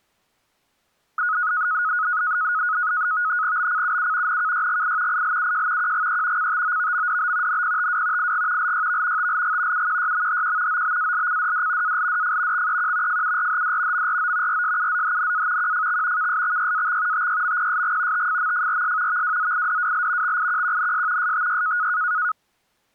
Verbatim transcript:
(no speech)